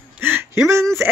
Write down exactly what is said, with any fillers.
Humans